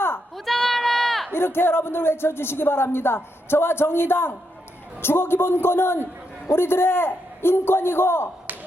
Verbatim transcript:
보장하라! 이렇게 여러분들 외쳐주시기 바랍니다. 저와 정의당 주거기본권은 우리들의 인권이고